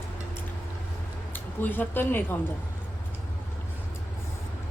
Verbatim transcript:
পুঁই শাক তো এমনি খাওয়া যায়।